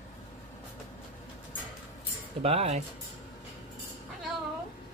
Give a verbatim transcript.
Goodbye.